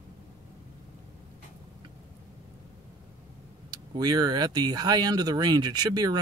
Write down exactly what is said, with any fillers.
We are at the high end of the range. It should be around